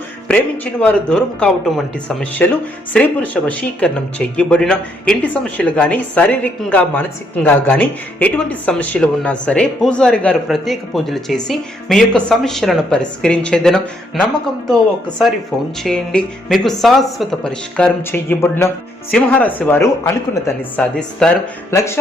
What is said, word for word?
ప్రేమించిన వారు దూరం కావటం వంటి సమస్యలు స్త్రీ పురుష వశీకరణం చేయబడిన ఇంటి సమస్యలు కానీ శారీరకంగా మానసికంగా కానీ ఎటువంటి సమస్యలు ఉన్నా సరే పూజారి గారు ప్రత్యేక పూజలు చేసి మీ యొక్క సమస్యలను పరిష్కరించేదను. నమ్మకంతో ఒక్కసారి ఫోన్ చేయండి, మీకు శాశ్వత పరిష్కారం చేయబడిన. సింహరాశి వారు అనుకున్న దాన్ని సాధిస్తారు. లక్ష్య